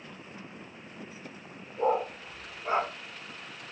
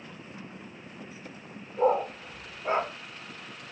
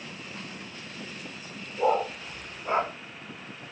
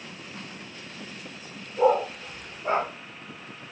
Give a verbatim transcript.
(no speech)